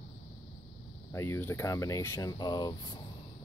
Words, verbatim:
I used a combination of